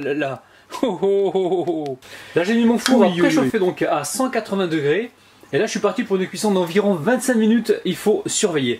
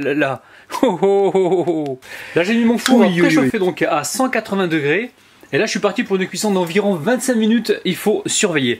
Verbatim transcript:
Là, là, oh, oh, oh, oh. Là j'ai mis mon four oui, à préchauffer oui, oui. donc à cent quatre-vingts degrés. Et là je suis parti pour une cuisson d'environ vingt-cinq minutes, il faut surveiller.